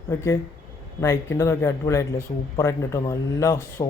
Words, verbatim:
okay നൈക്കിൻ്റെതൊക്കെ അടിപൊളിയായിട്ടില്ലേ, സൂപ്പറായിട്ടുണ്ട് കേട്ടോ, നല്ല സോ